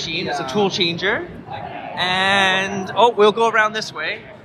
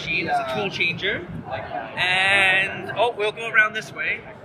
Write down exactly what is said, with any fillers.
It's a tool changer. And, oh, we'll go around this way.